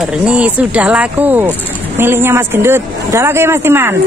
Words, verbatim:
Ini sudah laku miliknya Mas Gendut. Sudah laku ya Mas Timan?